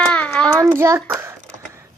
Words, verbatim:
Ancak